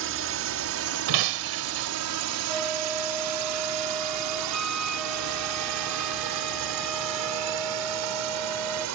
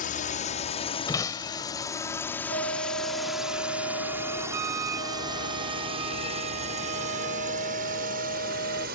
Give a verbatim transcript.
(no speech)